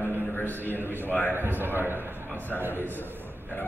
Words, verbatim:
University, and the reason why I play so hard on Saturdays.